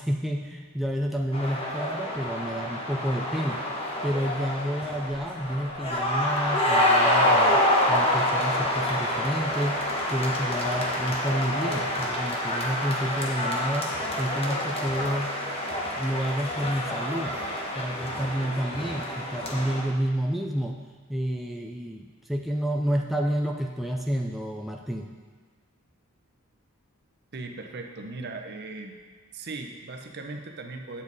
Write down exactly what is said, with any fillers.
Yo a veces también me los cargo, pero me da un poco de pena. Pero ya voy allá, dije que ya no para empezar a hacer cosas diferentes, quiero que ya no está muy bien, como que dije al principio de la nada, es como que todo lo hago por mi salud, para yo estar bien también, estar también yo mismo mismo, eh, y sé que no, no está bien lo que estoy haciendo, Martín. Sí, perfecto. Mira, eh, sí, básicamente también podemos